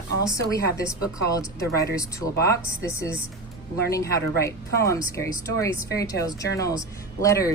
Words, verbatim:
Also, we have this book called The Writer's Toolbox. This is learning how to write poems, scary stories, fairy tales, journals, letters,